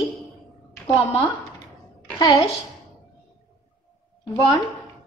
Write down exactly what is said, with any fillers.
comma hash one